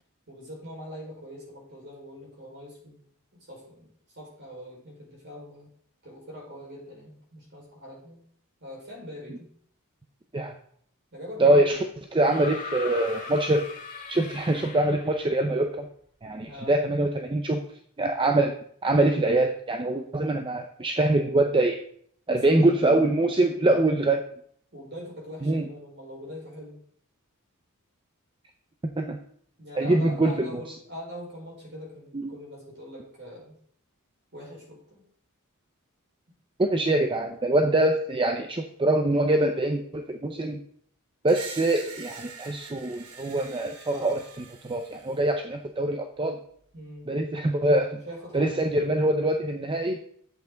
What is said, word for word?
وبالذات ان هو معاه لعيبه كويسه برضه، زي ما بقول لك هو نايس. صف صفقه او اتنين في الدفاع وتبقوا فرقه قويه جدا يعني، مش ناقصكم حاجه تانية. آه، كفايه مبابي يعني ده جاب ده جول. شفت عمل ايه في ماتش شفت شفت عمل ايه في ماتش ريال مايوركا، يعني في الدقيقه اه تمانية وتمانين. شوف يعني عمل عمل ايه في العيال، يعني والله زي ما انا ما- مش فاهم الواد ده ايه. بس أربعين جول في اول موسم، لا والغ وبدايته كانت وحشه مم. كمان، والله لو بدايته حلوه يعني. هيجيب مية قعد جول في قعد اول الموسم. قعد اول كام ماتش كده كان كل الناس بتقول لك آه، وحش وبتاع. وحش ايه يا جدعان، ده الواد ده يعني شوف، برغم ان هو جايب أربعين جول في الموسم، بس يعني تحسه ان هو ما فرق في البطولات. يعني هو جاي عشان ياخد دوري الابطال. مم. باريس مش هياخد باريس حاجه. سان جيرمان هو دلوقتي في النهائي،